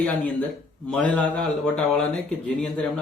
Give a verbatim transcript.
ની અંદર મળેલા હતા અલવટાવાળાને કે જેની અંદર એમના